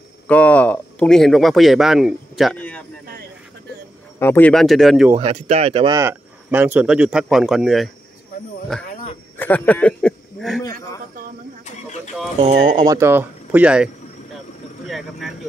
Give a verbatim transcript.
ก็พรุ่งนี้เห็นบอกว่าผู้ใหญ่บ้านจะอ๋อผู้ใหญ่บ้านจะเดินอยู่หาทิศใต้แต่ว่าบางส่วนก็หยุดพักผ่อนก่อนเหนื่อยอ๋ออบตผู้ใหญ่ผู้ใหญ่กำนันหยุด